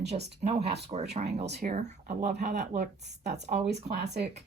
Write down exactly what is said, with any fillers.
Just no half square triangles here. I love how that looks. That's always classic.